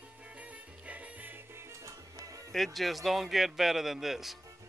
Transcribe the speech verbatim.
It just don't get better than this.